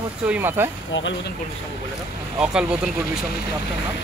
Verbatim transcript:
হচ্ছে ওই মাথায় অকাল বোধন কর্মী সংঘ বলে। অকাল বোধন কর্মী সমিতি আপনার নাম?